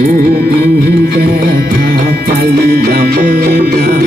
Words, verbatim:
ব্যথা পাইলাম না।